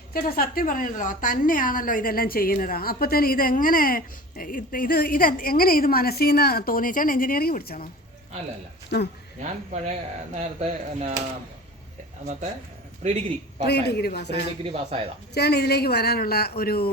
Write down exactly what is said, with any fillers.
ചേട്ടാ സത്യം പറഞ്ഞല്ലോ തന്നെയാണല്ലോ ഇതെല്ലാം ചെയ്യുന്നത്. അപ്പോഴത്തേന് ഇതെങ്ങനെ ഇത് ഇത് എങ്ങനെ ഇത് മനസ്സിൽ നിന്ന് തോന്നി? ചേട്ടൻ എഞ്ചിനീയറിംഗ് പഠിച്ചാണോ? അല്ല അല്ല ഞാൻ പഴയ നേരത്തെ അന്നത്തെ പ്രീ ഡിഗ്രി പ്രീ ഡിഗ്രി പാസ്സായതാ. ചേട്ടൻ ഇതിലേക്ക് വരാനുള്ള ഒരു